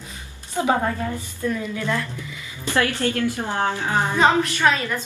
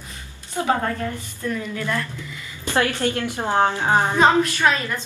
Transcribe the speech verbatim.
So about that, guys, just didn't even do that. So you're taking too long. Um, no, I'm just trying. That's